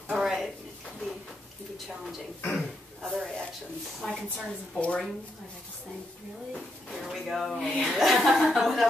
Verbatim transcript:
All right, be, be challenging. Other reactions? My concern is boring. Like I just think, really? Here we go.